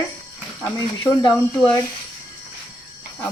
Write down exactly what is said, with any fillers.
আমি ভীষণ down to earth.